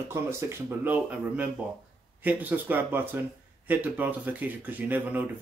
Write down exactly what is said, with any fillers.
the comment section below, and remember, hit the subscribe button, hit the bell notification, because you never know the